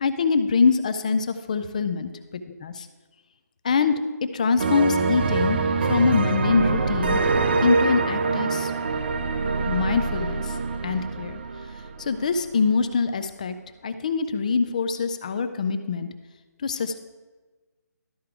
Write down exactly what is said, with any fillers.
I think it brings a sense of fulfillment within us, and it transforms eating from a mundane routine into an practice of mindfulness and care. So, this emotional aspect, I think it reinforces our commitment to sus-